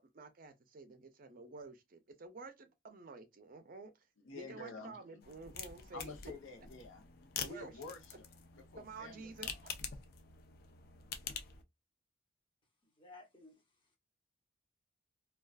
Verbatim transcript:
Like I have to say the term of worship. It's a worship anointing. Mm-hmm. Yeah, you girl. Call me. Mm-hmm. I'm gonna say that. Yeah. We're worship. Come on, Jesus. That is